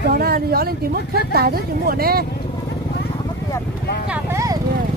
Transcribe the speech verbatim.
Rồi là nhỏ lên thì mất hết tài thế thì muộn nè.